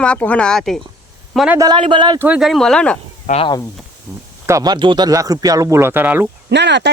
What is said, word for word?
આ પહોન આ તે મને દલાલી બલાલી થોડી ઘણી મળે ને હા તમારે જોતા લાખ રૂપિયા આલું બોલો તાર આલું ના ના